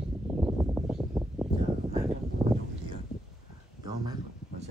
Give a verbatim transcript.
Giờ mát lắm, không gì hết. Gió mát lắm.